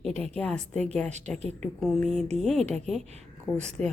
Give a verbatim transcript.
এটাকে আস্তে গ্যাসটাকে একটু কমিয়ে দিয়ে এটাকে কষতে